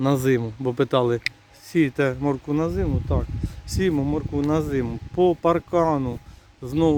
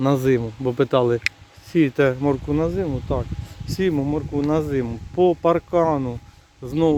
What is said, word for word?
на зиму, бо питали, сієте моркву на зиму? Так, сіємо моркву на зиму. По паркану знову